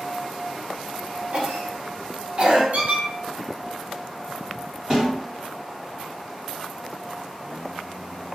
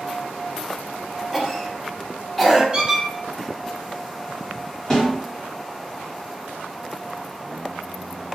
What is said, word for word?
(no speech)